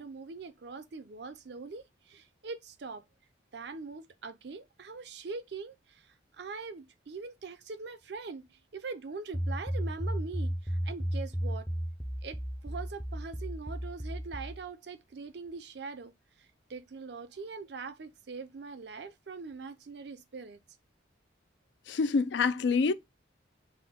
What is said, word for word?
moving across the wall slowly. It stopped, then moved again. I was shaking. I even texted my friend, "If I don't reply, remember me." And guess what? It was a passing auto's headlight outside creating the shadow. Technology and traffic saved my life from imaginary spirits. At least